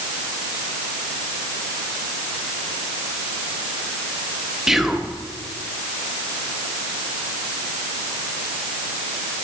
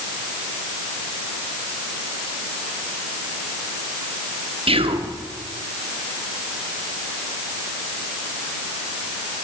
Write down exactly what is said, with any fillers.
You.